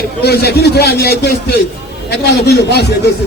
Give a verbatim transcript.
òṣèlú tó wà ní Edo State ẹgbẹ́ wọn lọ pé Yorùbá ọ̀sẹ̀ Edo State.